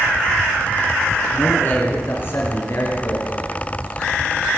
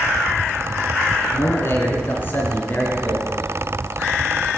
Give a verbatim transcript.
And then today we picked up seventy very quickly.